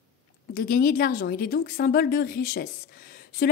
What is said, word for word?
de gagner de l'argent. Il est donc symbole de richesse. Cela